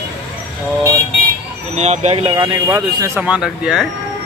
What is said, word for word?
और ये नया बैग लगाने के बाद उसने सामान रख दिया है।